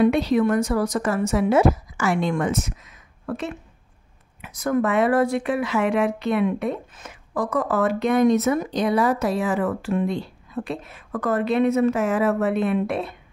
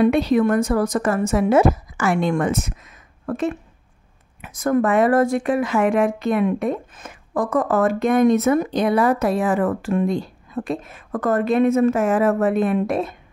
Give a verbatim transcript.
అంటే humans are also comes under animals. Okay, so biological hierarchy అంటే ఒక organism ఎలా తయారవుతుంది. ఓకే, ఒక ఆర్గానిజం తయారవ్వాలి అంటే